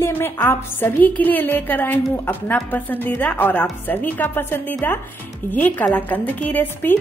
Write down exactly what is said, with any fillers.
मैं आप सभी के लिए लेकर आई हूँ अपना पसंदीदा और आप सभी का पसंदीदा ये कलाकंद की रेसिपी।